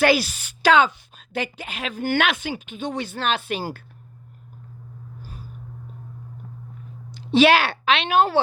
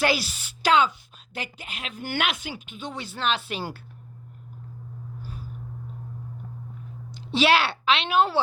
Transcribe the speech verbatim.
say stuff that have nothing to do with nothing. Yeah, I know what